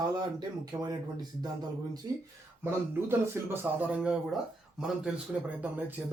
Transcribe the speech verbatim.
చాలా అంటే ముఖ్యమైనటువంటి సిద్ధాంతాల గురించి మనం నూతన సిలబస్ ఆధారంగా కూడా మనం తెలుసుకునే ప్రయత్నం అనేది చేద్దాం.